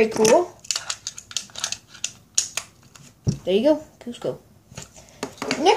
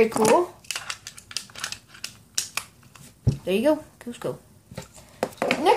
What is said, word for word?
Very cool. There you go. Cusco.